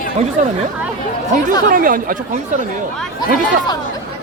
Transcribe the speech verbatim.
광주 사람이에요? 광주 사람이 아니, 아 저 광주 사람이에요. 광주 사